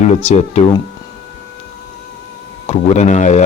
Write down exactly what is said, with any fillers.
വെച്ച് ഏറ്റവും ക്രൂരനായ